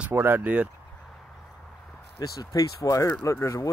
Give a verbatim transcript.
That's what I did. This is peaceful. Here, look, there's a wood.